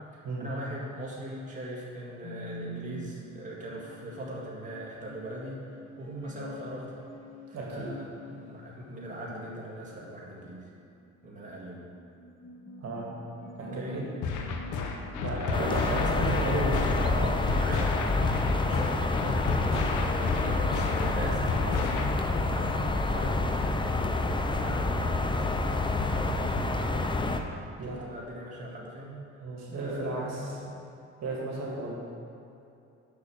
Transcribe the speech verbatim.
انا مم. واحد مصري شايف ان الانجليز كانوا في فترة ما احتلوا بلدي وهم سرقوا ثروتي، اكيد. فمن العدل جدا ان انا اسرق واحد انجليزي وان انا اقلبه. اه. اوكي. فمثلا هو معايا شغل مصري ممتاز، شفت بقى الدنيا ماشية لحد فين. انا شايف العكس. شايف مثلا لو